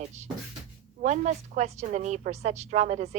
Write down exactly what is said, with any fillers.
One must question the need for such dramatization.